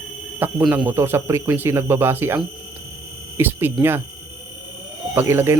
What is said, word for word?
takbo ng motor, sa frequency nagbabase ang speed niya. Pag ilagay